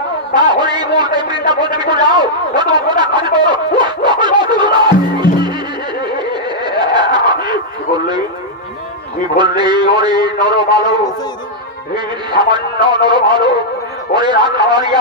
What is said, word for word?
把回我的名家我的不了，我都我的看到了，我我会我就是了。কি বললি কি বললি ওরে নর ভালো এই সামান্য নর ভালো ওরে রাখালিয়া